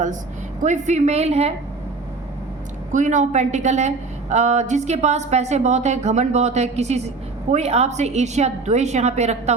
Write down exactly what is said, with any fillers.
कोई फीमेल है, queen of pentacle है, जिसके पास पैसे बहुत है, घमंड बहुत है, किसी कोई आपसे ईर्ष्या द्वेष यहाँ पे रखता